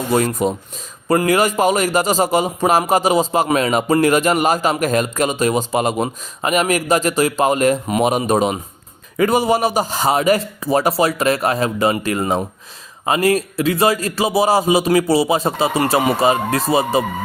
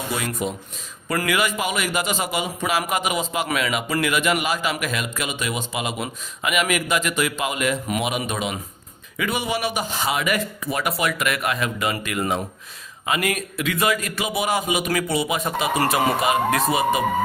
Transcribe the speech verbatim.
Going for. पूण निरज पावलो एकदाचो सकल, पूण आमकां तर वचपाक मेळना. पूण निरजान लास्ट आमकां हेल्प केलो थंय वचपा लागून आनी आमी एकदांचे थंय पावले मरण धडोन. It was one of the hardest waterfall track I have done till नाव. आनी रिजल्ट इतलो बरो आसलो तुमी पळोवपाक शकता तुमच्या मुखार. दीस वॉज द